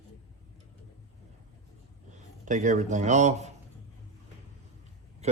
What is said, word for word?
Take everything off.